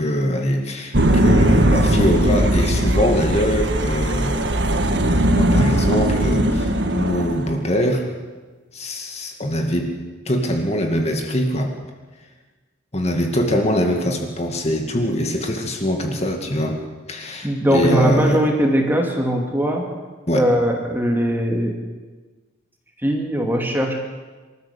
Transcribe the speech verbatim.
Euh, allez, que la fièvre, et souvent d'ailleurs, euh, par exemple, euh, mon beau-père, on avait totalement le même esprit, quoi. On avait totalement la même façon de penser et tout, et c'est très très souvent comme ça, tu vois. Donc, Et dans la euh, majorité des cas, selon toi, ouais. euh, les filles recherchent